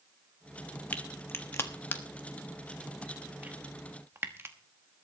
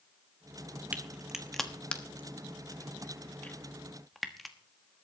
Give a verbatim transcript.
(no speech)